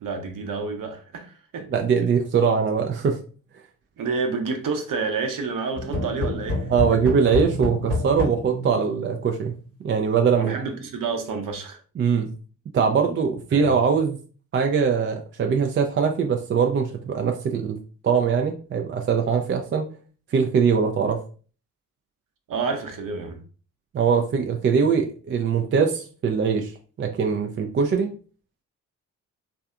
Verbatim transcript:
لا دي جديدة أوي بقى. لا دي دي اختراع انا بقى. دي بتجيب توست العيش اللي معاه وتحط عليه ولا إيه؟ اه بجيب العيش وبكسره وبحطه على الكشري، يعني بدل أنا بحب ما. التوست ده أصلا فشخ. امم بتاع برضو في لو عاوز حاجة شبيهة لسيد حنفي بس برضو مش هتبقى نفس الطعم، يعني هيبقى سيد حنفي أحسن. في الخديوي لو تعرف. أه عارف الخديوي يعني. هو في الخديوي الممتاز في العيش، لكن في الكشري